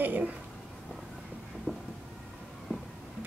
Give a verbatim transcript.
you.